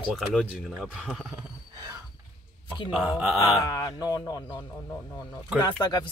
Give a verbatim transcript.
kwa ka lodging na hapa. Ah, no no no no no no no. Tunasaga